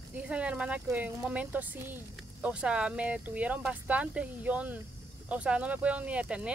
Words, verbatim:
Dice la hermana que en un momento sí, o sea, me detuvieron bastante y yo, o sea, no me pudieron ni detener.